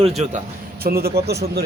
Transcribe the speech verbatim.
সৌন্দর্যতা সুন্দর, কত সুন্দর